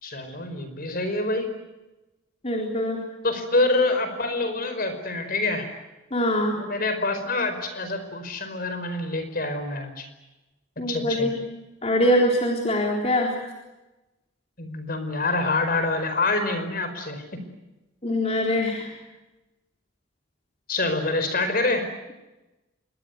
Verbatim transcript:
चलो ये भी सही है भाई। बिल्कुल। तो फिर अपन लोग ना करते हैं, ठीक है। हाँ। मेरे पास ना आज ऐसा क्वेश्चन वगैरह मैंने लेके आया हूँ मैं आज, अच्छे अच्छे। बढ़िया क्वेश्चंस लाए हो क्या? एकदम यार हार्ड हार्ड वाले आज नहीं होंगे आपसे। अरे चलो फिर स्टार्ट करें।